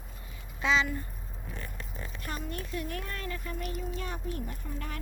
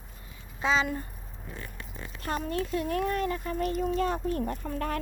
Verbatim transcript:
การทำนี่คือง่ายๆนะคะไม่ยุ่งยากผู้หญิงก็ทำได้